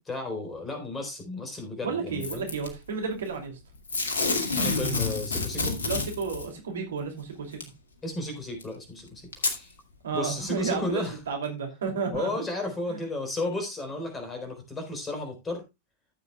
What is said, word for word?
بتاعه لا ممثل ممثل بقول بجد لك ايه يعني بقول لك فاهم. ايه هو الفيلم ده بيتكلم عن ايه يا اسطى؟ يعني فيلم سيكو سيكو. لا سيكو سيكو بيكو ولا اسمه سيكو سيكو؟ اسمه سيكو سيكو، لا اسمه سيكو سيكو. بص اه سيكو يا سيكو عم ده ده التعبان ده. هو مش عارف هو كده، بس هو بص انا اقول لك على حاجه، انا كنت داخله الصراحه مضطر.